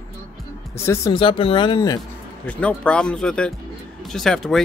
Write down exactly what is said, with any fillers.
The system's up and running, and there's no problems with it. Just have to wait